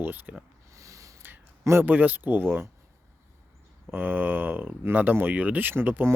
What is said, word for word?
Оскара. Ми обов'язково надамо юридичну допомогу.